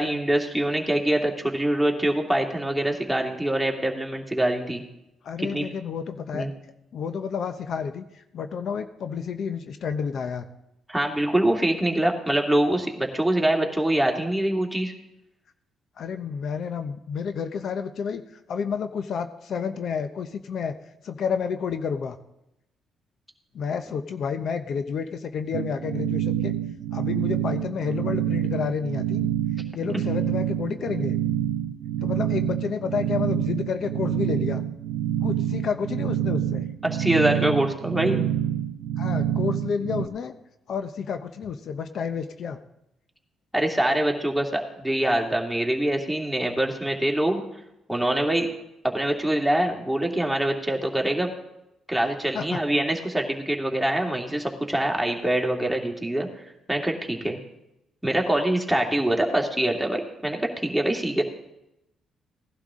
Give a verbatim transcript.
इंडस्ट्रियों ने क्या किया था, छोटे छोटे बच्चों को पाइथन वगैरह सिखा रही थी और ऐप डेवलपमेंट सिखा रही थी। अरे कितनी। लेकिन वो तो पता है, हम्म, वो तो मतलब हाँ सिखा रही थी, बट वो ना वो एक पब्लिसिटी स्टंट भी था यार। हाँ बिल्कुल, वो फेक निकला, मतलब लोगों को सि- बच्चों को सिखाया, बच्चों को याद ही नहीं रही वो चीज़। अरे मैंने ना, मेरे घर के सारे बच्चे भाई अभी मतलब कोई सात सेवन्थ में है, कोई सिक्स में है, सब कह रहा है मैं भी कोडिंग करूंगा। मैं सोचूं भाई, मैं ग्रेजुएट के सेकंड ईयर में आ गया ग्रेजुएशन के, अभी मुझे पाइथन में हेलो वर्ल्ड प्रिंट कराने नहीं आती, ये लोग सेवन्थ में आके कोडिंग करेंगे। तो मतलब एक बच्चे ने पता है क्या, मतलब जिद करके कोर्स भी ले लिया, कुछ सीखा कुछ नहीं उसने उससे। अस्सी हजार का कोर्स था भाई। हाँ कोर्स ले लिया उसने, और सीखा कुछ नहीं उससे, बस टाइम वेस्ट किया। अरे सारे बच्चों का सा- यही हाल था, मेरे भी ऐसे ही नेबर्स में थे लोग। उन्होंने भाई अपने बच्चों को दिलाया, बोले कि हमारे बच्चा है तो करेगा। क्लासेस चल रही हैं अभी, एन एस को सर्टिफिकेट वगैरह आया, वहीं से सब कुछ आया, आईपैड वगैरह ये चीज़ है। मैंने कहा ठीक है। मेरा कॉलेज स्टार्ट ही हुआ था, फर्स्ट ईयर था भाई, मैंने कहा ठीक है भाई सीख।